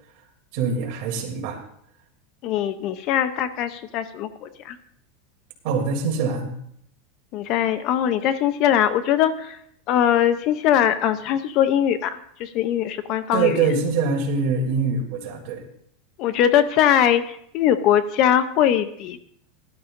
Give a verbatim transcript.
就也还行吧。你你现在大概是在什么国家？哦，我在新西兰。你在哦，你在新西兰，我觉得，呃，新西兰呃，他是说英语吧，就是英语是官方对对，语言。新西兰是英语国家，对。我觉得在英语国家会比